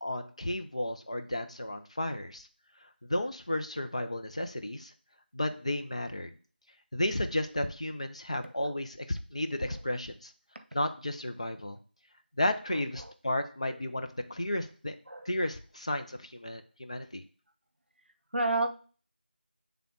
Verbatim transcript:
on cave walls or danced around fires. Those were survival necessities, but they mattered. They suggest that humans have always ex- needed expressions, not just survival. That creative spark might be one of the clearest thi- clearest signs of human humanity. Well,